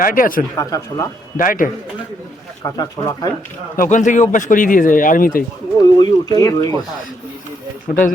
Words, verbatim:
ডায়েটে আছেন? কাঁচা ছোলা ডায়েটে, কাঁচা ছোলা খাই। ওখান থেকে অভ্যাস করিয়ে দিয়ে যায় আর্মিতেই, ওই ওই ওটাই রয়ে গেছে ওটা।